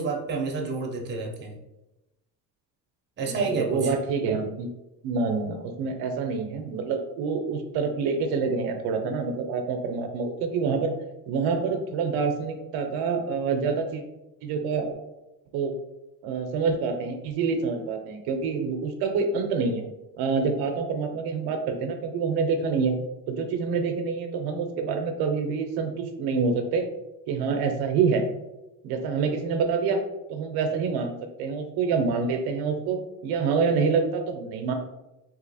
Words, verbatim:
बात पे हमेशा जोर देते रहते हैं। ऐसा है क्या वो कुछ? बात ठीक है आपकी। ना ना ना, उसमें ऐसा नहीं है, मतलब वो उस तरफ लेके चले गए हैं थोड़ा सा ना, मतलब आत्मा परमात्मा को, क्योंकि वहां पर वहां पर थोड़ा दार्शनिकता का अ, ज्यादा चीजों का वो अ, समझ पाते हैं, इजीली समझ पाते हैं, क्योंकि वो- उसका कोई अंत नहीं है। अ, जब आत्मा परमात्मा की हम बात करते हैं ना, क्योंकि वो हमने देखा नहीं है, तो जो चीज हमने देखी नहीं है तो हम उसके बारे में कभी भी संतुष्ट नहीं हो सकते कि हाँ ऐसा ही है। जैसा हमें किसी ने बता दिया तो हम वैसा ही मान सकते हैं उसको, या मान लेते हैं उसको, या हाँ या नहीं लगता तो हम नहीं मान।